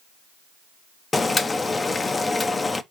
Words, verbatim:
(no speech)